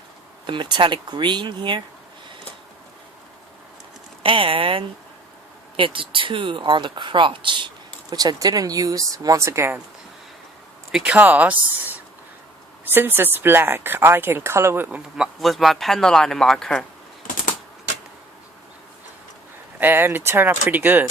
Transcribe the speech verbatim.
the metallic green here, and hit the two on the crotch, which I didn't use once again because since it's black, I can color it with my, with my pen liner marker, and it turned out pretty good.